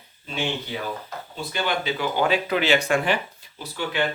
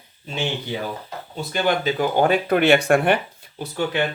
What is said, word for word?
नहीं किया हो। उसके बाद देखो और एक तो रिएक्शन है, उसको कहते